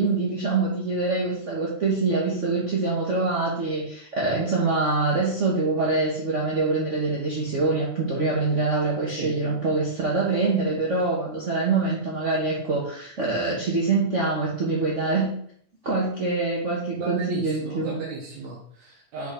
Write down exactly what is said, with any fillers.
Quindi diciamo ti chiederei questa cortesia, visto che ci siamo trovati, ehm, insomma adesso devo fare sicurame devo prendere delle decisioni, appunto prima prendi la laurea poi Sì. scegliere un po' che strada prendere, però quando sarà il momento magari ecco, ehm, ci risentiamo e tu mi puoi dare qualche qualche Va consiglio in benissimo, più. va benissimo. Uhm